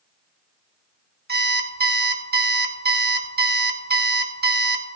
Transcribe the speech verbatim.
(no speech)